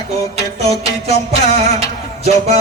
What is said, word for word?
কোকে talkie চম্পা জবা